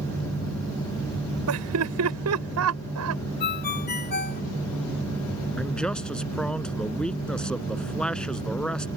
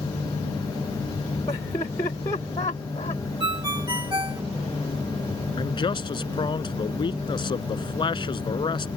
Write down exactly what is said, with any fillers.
I'm just as prone to the weakness of the flesh as the rest,